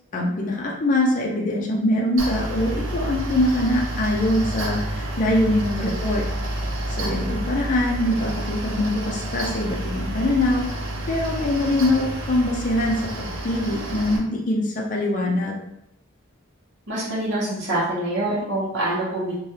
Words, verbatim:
Ang pinakaakma sa ebidensyang meron ka o ito ang pinaka-naayon sa layunin ng report. Sa ganitong paraan, ipapakita mo bukas ka sa iba't ibang pananaw, pero may malinaw kang basihan sa pagpili ng diin sa paliwanag. Mas malinaw sa akin ngayon kung paano ko